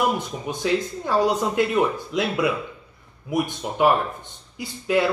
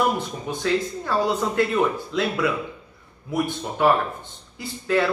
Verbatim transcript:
Estamos com vocês em aulas anteriores. Lembrando, muitos fotógrafos esperam